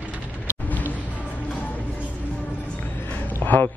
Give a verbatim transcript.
How